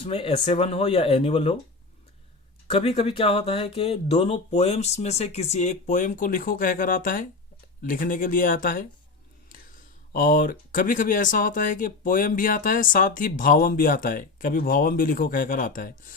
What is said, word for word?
में एसे वन हो या एनुअल हो। कभी कभी क्या होता है कि दोनों पोएम्स में से किसी एक पोएम को लिखो कहकर आता है, लिखने के लिए आता है। और कभी कभी ऐसा होता है कि पोएम भी आता है साथ ही भावम भी आता है, कभी भावम भी लिखो कहकर आता है।